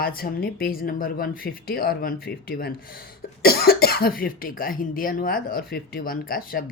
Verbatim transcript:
आज हमने page number एक सौ पचास और एक सौ इक्यावन फिफ्टी का हिंदी अनुवाद और इक्यावन का शब्द